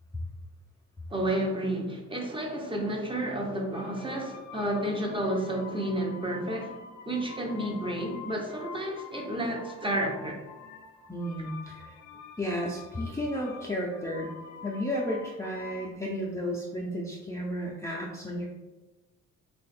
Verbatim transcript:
Oh, I agree. It's like a signature of the process. Uh, digital is so clean and perfect, which can be great, but sometimes it lacks character. Hmm. Yeah, speaking of character, have you ever tried any of those vintage camera apps on your